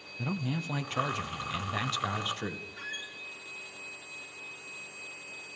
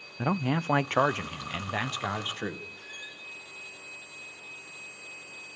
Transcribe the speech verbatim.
I don't half like charging him, and that's God's truth.